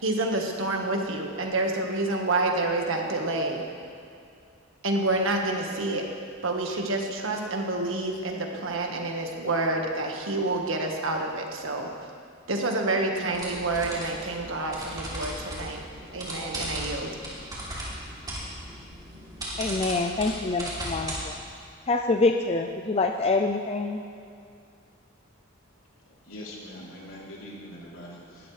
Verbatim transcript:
He's in the storm with you, and there's a reason why there is that delay. And we're not going to see it, but we should just trust and believe in the plan and in his word that he will get us out of it. So this was a very timely word, and I thank God for his word tonight. Amen, and I yield. Amen. Thank you, Minister Monica. Pastor Victor, would you like to add anything? Yes, ma'am.